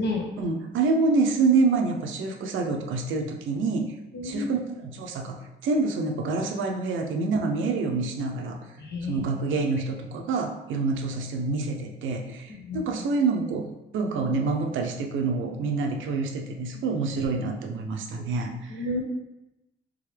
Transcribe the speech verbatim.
ね。うん、あれもね、数年前にやっぱ修復作業とかしてる時に、修復のうん。ための調査か、全部そのやっぱガラス張りの部屋でみんなが見えるようにしながら、そのへえ。学芸員の人とかがいろんな調査してるのを見せてて、なんかそういうのもこう、文化をね、守ったりしていくのをみんなで共有しててね、すごい面白いなって思いましたね。うん。